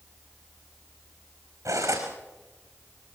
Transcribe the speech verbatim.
(no speech)